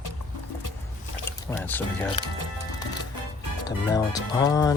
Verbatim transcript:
Alright, so we got the mount on.